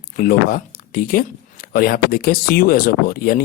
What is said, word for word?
लोहा, ठीक है। और यहाँ पे देखिए सी यू एस ओ फोर यानी